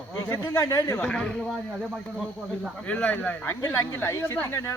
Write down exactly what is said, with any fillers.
ಈಗ ಸಿದ್ದಿಂಗ ಹೇಳಿ ಅದೇ ಮಾಡ್ಕೊಂಡು ಹೋಗೋದಿಲ್ಲ. ಇಲ್ಲ ಇಲ್ಲ ಹಂಗಿಲ್ಲ ಹಂಗಿಲ್ಲ ಈಗ ಸಿದ್ದಿಂಗ